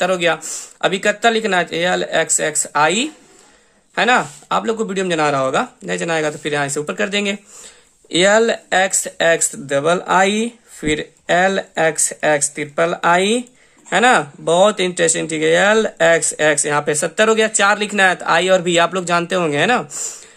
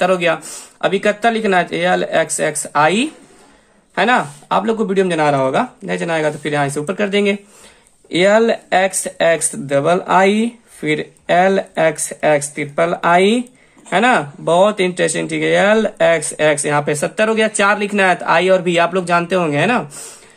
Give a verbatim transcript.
इकहत्तर हो गया। अब इकहत्तर लिखना है एल एक्स एक्स आई, है ना। आप लोग को वीडियो में जना रहा होगा, नहीं जनाएगा तो फिर यहाँ से ऊपर कर देंगे। एल एक्स एक्स डबल आई, फिर L x x triple I, है ना। बहुत इंटरेस्टिंग, ठीक है। एल एक्स एक्स यहाँ पे सत्तर हो गया। चार लिखना है तो आई और भी आप लोग जानते होंगे, है ना।